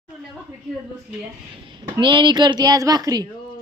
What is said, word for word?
नेहमी करते आज भाकरी.